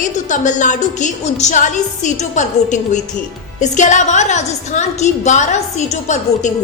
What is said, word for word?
तो तमिलनाडु की उनचालीस सीटों पर वोटिंग हुई थी। इसके अलावा राजस्थान की बारह सीटों पर वोटिंग हुई।